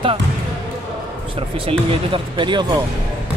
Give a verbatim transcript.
Στροφή σε λίγο για την τέταρτη περίοδο.